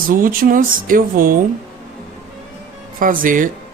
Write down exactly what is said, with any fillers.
As últimas eu vou fazer